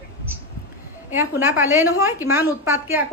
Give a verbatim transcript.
এয়া শুনা পালেই নহয় কিমান উৎপাতকে